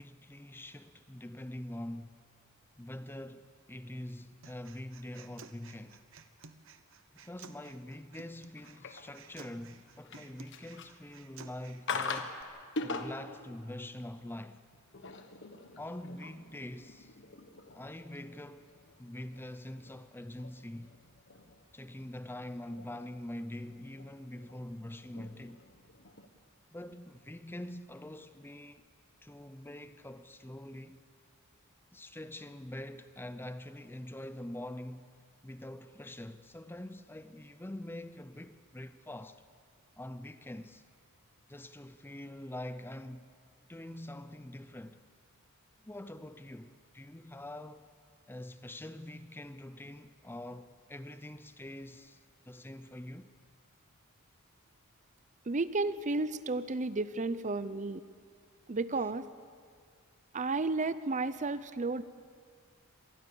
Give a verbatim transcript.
completely shift depending on whether it is a weekday or weekend. Because my weekdays feel structured, but my weekends feel like a relaxed version of life. On weekdays, I wake up with a sense of urgency, checking the time and planning my day even before brushing my teeth. But weekends allows me to wake up slowly, stretch in bed and actually enjoy the morning without pressure. Sometimes I even make a big breakfast on weekends just to feel like I'm doing something different. What about you? Do you have a special weekend routine or everything stays the same for you? Weekend feels totally different for me because I let myself slow